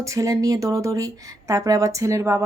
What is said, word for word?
ছেলের নিয়ে দৌড়োদৌড়ি, তারপরে আবার ছেলের বাবা